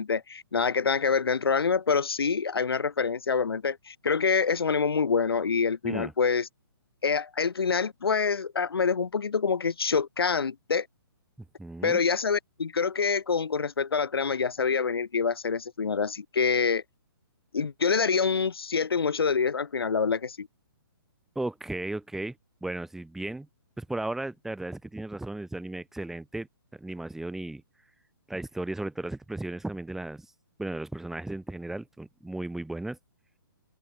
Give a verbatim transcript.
nada que tenga que ver dentro del anime, pero sí hay una referencia, obviamente. Creo que es un anime muy bueno y el final, uh-huh. pues, eh, el final, pues, me dejó un poquito como que chocante, uh-huh. pero ya se ve, y creo que con, con respecto a la trama ya sabía venir que iba a ser ese final, así que yo le daría un siete, un ocho de diez al final, la verdad que sí. Ok, ok, bueno, sí, bien, pues por ahora la verdad es que tienes razón, es un anime excelente, la animación y la historia, sobre todo las expresiones también de las, bueno, de los personajes en general, son muy, muy buenas.